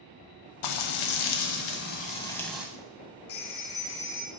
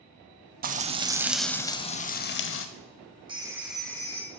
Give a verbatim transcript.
(no speech)